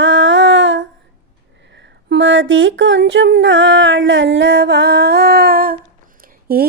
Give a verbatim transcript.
மதி கொஞ்சம் நாள் அல்லவா